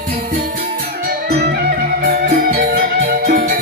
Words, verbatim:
(no speech)